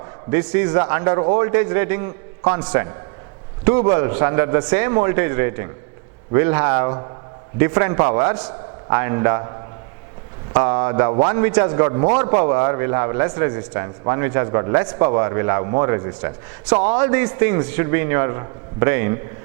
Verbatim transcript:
This is under voltage rating constant. Two bulbs under the same voltage rating will have different powers, and uh, uh, the one which has got more power will have less resistance, one which has got less power will have more resistance. So all these things should be in your brain